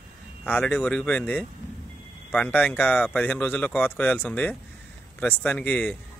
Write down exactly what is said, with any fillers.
Already ఒరిగిపోయింది. పంట ఇంకా పదిహేను రోజుల్లో కోత కోయాల్సి ఉంది. ప్రస్తుతానికి